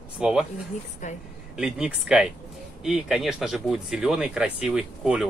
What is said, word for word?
Слово? Ледник Скай. Ледник Скай. И, конечно же, будет зеленый красивый Колю.